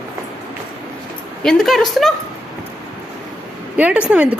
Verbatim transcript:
ఎందుకు అరుస్తున్నావు? ఏడుస్తున్నావు ఎందుకు?